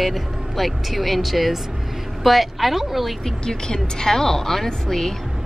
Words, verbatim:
like two inches, but I don't really think you can tell, honestly.